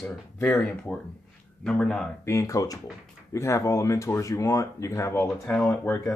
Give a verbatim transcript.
They're very important. Number nine, being coachable. You can have all the mentors you want. You can have all the talent, work